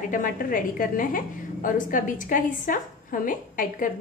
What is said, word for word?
टमाटर रेडी करना है और उसका बीच का हिस्सा हमें ऐड कर